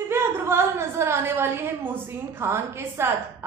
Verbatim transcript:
दिव्या अग्रवाल नजर आने वाली है मोहसिन खान के साथ।